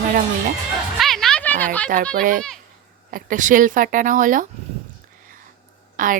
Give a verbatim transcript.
মেরা মিলে। আর তারপরে একটা শেলফ ফাটানো হলো, আর